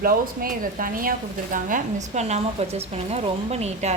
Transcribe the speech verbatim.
ப்ளவுஸுமே இதில் தனியாக கொடுத்துருக்காங்க. மிஸ் பண்ணாமல் பர்ச்சேஸ் பண்ணுங்கள். ரொம்ப நீட்டாக